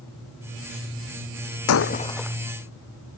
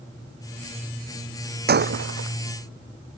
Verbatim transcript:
(no speech)